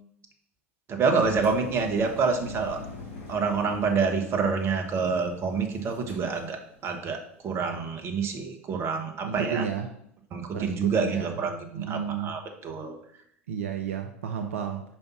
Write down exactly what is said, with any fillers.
Tapi aku gak baca komiknya, jadi aku kalau misal orang-orang pada refernya ke komik itu aku juga agak agak kurang ini sih, kurang apa ya, Ngikutin ya, ngikutin kurang juga ikutin gitu, ya. kurang apa, Hmm, betul. iya iya, paham paham.